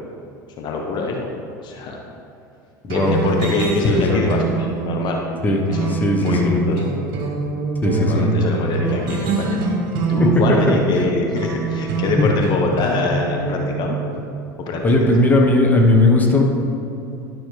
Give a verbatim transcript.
Es una locura, ¿eh? O sea, que el deporte que es el equipo normal, sí, que son sí, muy sí, minutos. Sí, sí, sí. Eso lo podría decir aquí en España. ¿Tú, Juan, qué, qué deporte en Bogotá has practicado? Oye, pues mira, a mí, a mí me gusta